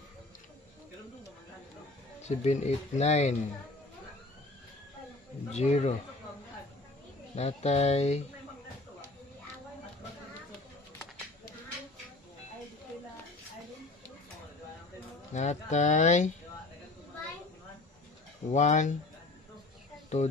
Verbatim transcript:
seven eight nine zero natay natay one